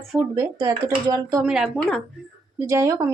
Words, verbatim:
ফুটবে, তো এতটা জল তো আমি রাখবো না। যাই হোক, আমি